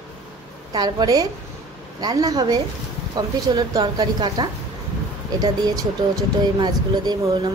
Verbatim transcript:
তারপরে রান্না হবে। কমপ্লিট হলো তরকারি কাটা। এটা দিয়ে ছোট ছোট এই মাছগুলো দিয়ে মোরলা